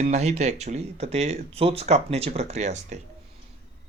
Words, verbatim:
नाही ते ॲक्च्युली तर ते चोच कापण्याची प्रक्रिया असते.